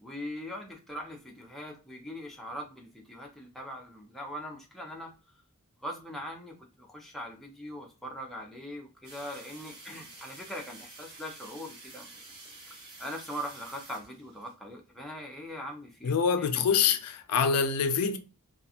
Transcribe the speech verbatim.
ويقعد يقترح لي فيديوهات وييجي لي إشعارات بالفيديوهات اللي تبع البتاع، وأنا المشكلة إن أنا غصبٍ عني كنت باخش على الفيديو وأتفرج عليه وكده، لإني على فكرة كان إحساس لا شعوري كده. أنا نفسي مرة واحدة دخلت على الفيديو وضغطت عليه، طب أنا إيه يا عم في اللي هو إيه؟ بتخش على الفيديو